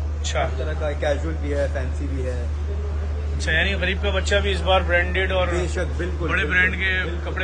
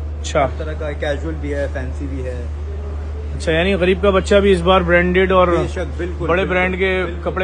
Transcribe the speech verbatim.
अच्छा, कैजुअल भी है, फैंसी भी है। अच्छा, यानी गरीब का बच्चा भी इस बार ब्रांडेड और बड़े ब्रांड के कपड़े